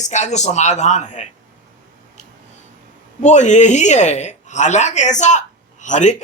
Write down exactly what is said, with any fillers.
इसका जो समाधान है वो यही है। हालांकि ऐसा हर एक